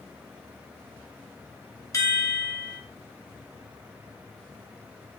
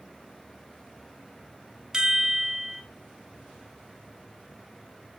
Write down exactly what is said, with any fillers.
(no speech)